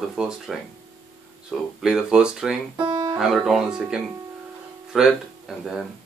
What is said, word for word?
the first string. So play the first string, hammer it on the second fret, and then